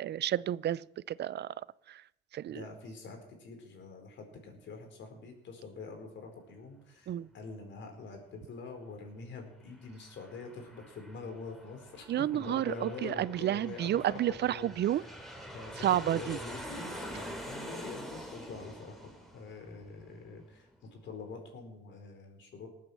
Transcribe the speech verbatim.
آآ شَد وجذب كده في ال لأ، في ساعات كتير ده حتى كان في واحد صاحبي اتصل بيّا قبل فرحه بيوم، إمم. قال لي: "أنا هاقلع الدبلة وارميها بإيدي للسعودية تخبط في دماغ أبويا في مصر." يا نهار وأنا أبيض! وأنا قبلها وأنا بيو قبل يعني فرحه بيوم! آه، صعبة سافرت دي. أمريكا وكان كل الناس بتطلع على فرحه، آآ متطلباتهم وشروط